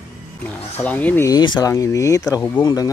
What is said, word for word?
Nah, selang ini, selang ini terhubung dengan